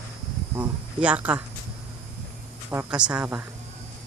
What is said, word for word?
Oh, yaka or cassava.